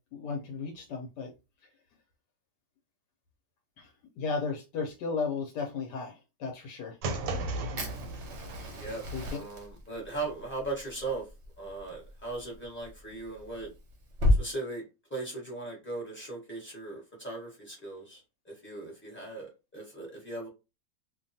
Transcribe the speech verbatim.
one can reach them. But yeah, their their skill level is definitely high. That's for sure. Yeah. Um, but how how about yourself? Uh, how has it been like for you, and what specific place would you want to go to showcase your photography skills? If you if you have if if you have